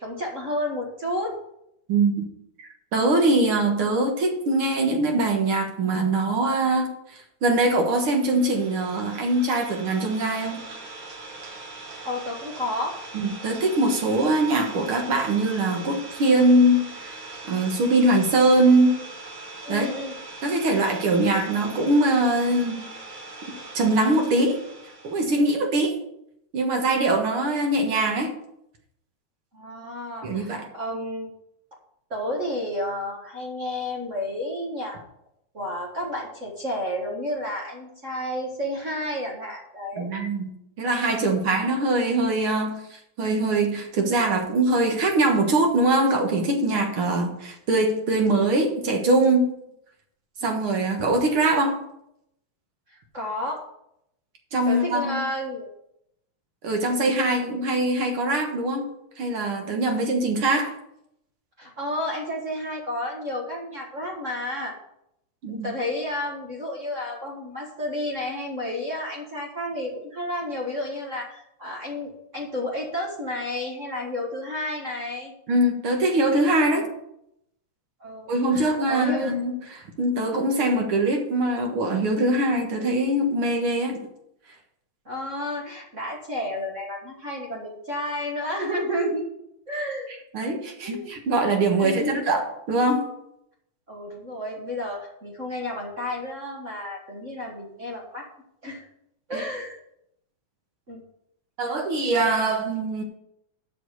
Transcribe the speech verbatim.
Sống chậm hơn một chút. Ừ. Tớ thì ờ, tớ thích nghe những cái bài nhạc mà nó ờ, gần đây cậu có xem chương trình ờ, Anh trai vượt ngàn chông gai không? Ồ, tớ cũng có. Ừ, tớ thích một số nhạc của các bạn như là Quốc Thiên, uh, Subin Hoàng Sơn. Ừ, Đấy, ừ. các cái thể loại kiểu nhạc nó cũng ờ, trầm lắng một tí, cũng phải suy nghĩ một tí, nhưng mà giai điệu nó nhẹ nhàng ấy, À, kiểu như vậy. ừm, tớ thì ờ, hay nghe mấy nhạc của các bạn trẻ trẻ giống như là anh trai Say Hi chẳng hạn đấy. À, thế là hai trường phái nó hơi hơi ờ, hơi hơi thực ra là cũng hơi khác nhau một chút đúng không? Cậu thì thích nhạc ờ, tươi tươi mới trẻ trung, xong rồi ờ, cậu có thích rap không? Có, tớ Trong thích ờ, ờ, ở trong Say Hi cũng hay hay có rap đúng không, hay là tớ nhầm với chương trình khác? ờ, anh trai Say Hi có nhiều các nhạc rap mà. Ừ. Tớ thấy ờ, ví dụ như là Quang Hùng Master D này hay mấy ờ, anh trai khác thì cũng hát rap nhiều, ví dụ như là ờ, anh anh Tú Atos này hay là Hiếu thứ hai này. Ừ, tớ thích Hiếu thứ hai đấy. Ờ, Ôi, hôm trước ờ, ờ, Hiếu tớ cũng xem một clip mà của Hiếu thứ hai, tớ thấy mê ghê á. ờ, đã trẻ rồi này còn hát hay này còn đẹp trai nữa. Đấy, gọi là điểm mười cho chất lượng đúng không? Ừ đúng rồi, bây giờ mình không nghe nhạc bằng tai nữa mà tự nhiên là mình nghe bằng mắt. Ừ. Tớ thì ờ,